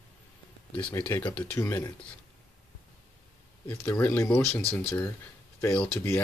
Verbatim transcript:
This may take up to two minutes. If the Rentley motion sensor failed to be